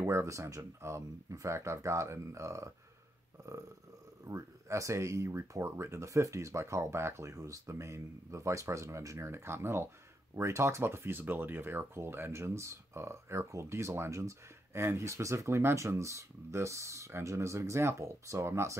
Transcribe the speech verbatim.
aware of this engine. Um, in fact, I've got an uh, uh, S A E report written in the fifties by Carl Backley, who's the main, the vice president of engineering at Continental, where he talks about the feasibility of air-cooled engines, uh, air-cooled diesel engines, and he specifically mentions this engine as an example. So I'm not saying